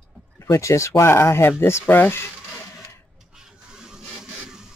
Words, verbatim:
which is why I have this brush.